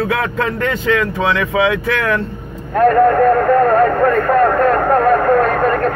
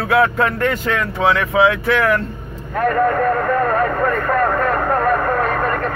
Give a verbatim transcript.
You got condition twenty-five ten. I got the other better, like twenty-five ten, something like that. You better get